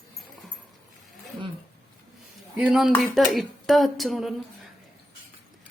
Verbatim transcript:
ಇದನ್ನೊಂದು ಇಟ್ಟ ಇಟ್ಟ ಹಚ್ಚು ನೋಡೋಣ.